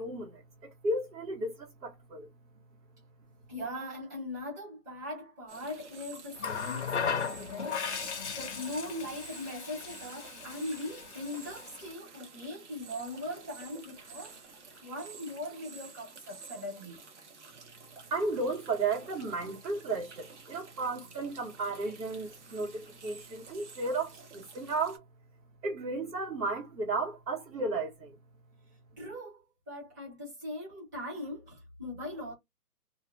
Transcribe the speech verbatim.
two minutes. It feels really disrespectful. Yeah, and another bad part is the sound effect, right? The blue light messes it up, and we end up staying awake longer than because one more video comes up suddenly. And don't forget the mental pressure, you know, constant comparisons, notifications, and fear of missing out. It drains our mind without us realizing. True, but at the same time, mobile